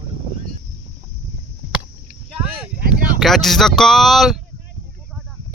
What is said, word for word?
Catch the call.